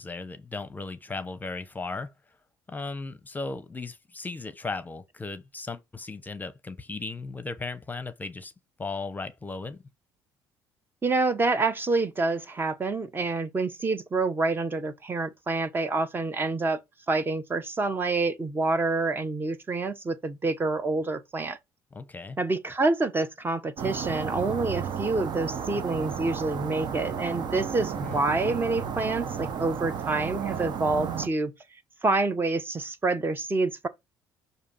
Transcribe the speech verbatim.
there that don't really travel very far. Um, so these seeds that travel, could some seeds end up competing with their parent plant if they just fall right below it? You know, that actually does happen. And when seeds grow right under their parent plant, they often end up fighting for sunlight, water, and nutrients with the bigger, older plant. Okay. Now, because of this competition, only a few of those seedlings usually make it. And this is why many plants, like over time, have evolved to find ways to spread their seeds